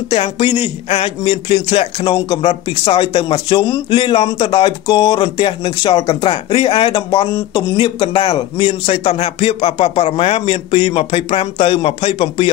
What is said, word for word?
แต่งปีนี้อาจมีเพลียงแฉะขนมกำรัดปีกซอยเติมมัดชุ่มลีลำตะดอยโกรันเตียหนึ่งชอลกันตระรีไอดำบอลตุ่มเนียบกันดาลมีนไซตันหาเพียบอปปารมามีนปีมาไพ่พรามเติมมาไพ่ปัมปี